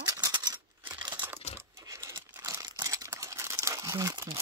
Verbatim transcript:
Donc